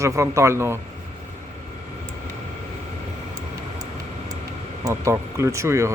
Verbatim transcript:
фронтального. Отак, включу його.